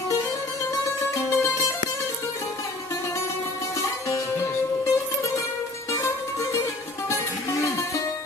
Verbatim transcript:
(no speech)